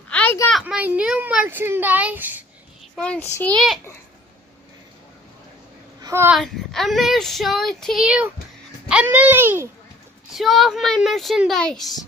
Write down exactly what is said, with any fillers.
I got my new merchandise. Want to see it? Hold on. I'm going to show it to you. Emily, show off my merchandise.